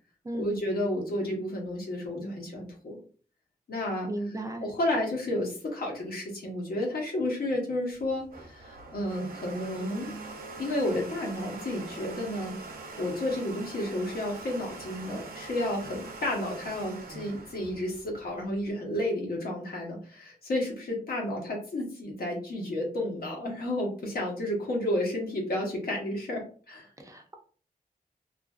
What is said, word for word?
我就嗯。觉得我做这部分东西的时候，我就很喜欢拖。那明白。我后来就是有思考这个事情，我觉得它是不是就是说，呃，可能因为我的大脑自己觉得呢，我做这个东西的时候是要费脑筋的，是要很大脑它要自己自己一直思考，然后一直很累的一个状态呢。所以是不是大脑它自己在拒绝动脑，然后不想就是控制我的身体不要去干这个事儿。